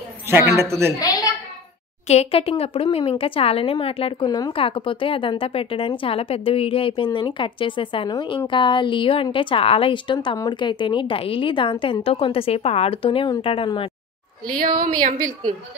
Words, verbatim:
Second ఎత్తది. Cake cutting అప్పుడు మేము ఇంకా చాలానే మాట్లాడుకున్నాం, కాకపోతే అదంతా పెట్టడానికి చాలా పెద్ద వీడియో అయిపోయిందని కట్ చేసేసాను. ఇంకా లియో అంటే చాలా ఇష్టం తమ్ముడికి అయితేని, డైలీ దాంతో ఎంతో కొంతసేపు ఆడుతూనే ఉంటాడనమాట. లియో మీ అమ్మ పిలుస్తుంది.